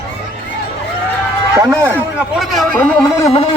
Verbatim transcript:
கண்ணன் கொஞ்சம் முன்னாடி முன்னாடி